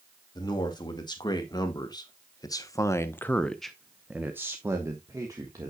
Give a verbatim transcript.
The North, with its great numbers, its fine courage, and its splendid patriotism,